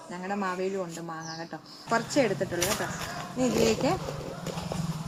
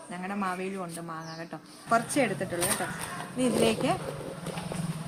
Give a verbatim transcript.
ഞങ്ങളുടെ മാവേലിയും ഉണ്ട് മാങ്ങ കേട്ടോ, കുറച്ചേ എടുത്തിട്ടുള്ളൂ കേട്ടോ. ഇനി ഇതിലേക്ക്